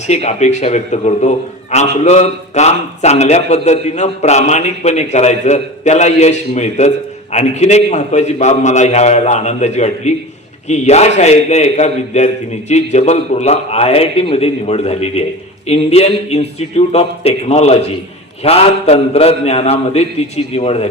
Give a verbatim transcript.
एक अपेक्षा व्यक्त करतो, आपलं काम चांगल्या पद्धतीनं प्रामाणिकपणे करायचं, त्याला यश मिळतंच. आणखीन एक महत्वाची बाब मला ह्या वेळेला आनंदाची वाटली की या शाळेतल्या एका विद्यार्थिनीची जबलपूरला आय आय टी मध्ये निवड झालेली आहे. इंडियन इन्स्टिट्यूट ऑफ टेक्नॉलॉजी ह्या तंत्रज्ञानामध्ये तिची निवड झाली.